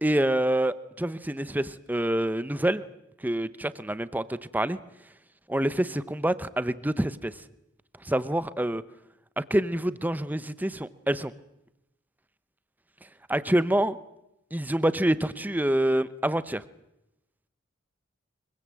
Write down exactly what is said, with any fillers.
Et euh, tu vois, vu que c'est une espèce euh, nouvelle, que tu vois, t'en as même pas entendu parler, on les fait se combattre avec d'autres espèces, pour savoir euh, à quel niveau de dangerosité sont, elles sont. Actuellement, ils ont battu les tortues euh, avant-hier.